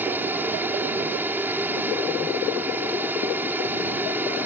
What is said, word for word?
(no speech)